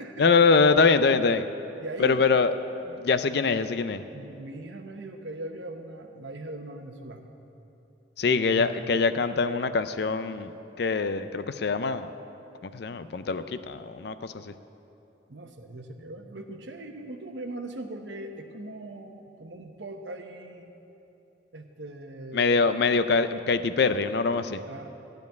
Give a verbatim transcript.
No, no, no, no, está bien, está bien, está bien. Pero, pero, ya sé quién es, ya sé quién es. Mi hija me dijo que ella vio a una, la hija de una venezolana. Sí, que ella, que ella canta en una canción que creo que se llama, ¿cómo que se llama? Ponte loquita, una cosa así. No sé, yo sé que lo escuché y me gustó, me llamó la atención porque es como, como un pop ahí, este, Medio, medio Ka- Katy Perry, una broma así. ah,